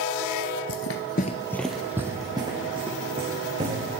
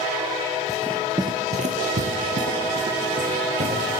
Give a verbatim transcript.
(no speech)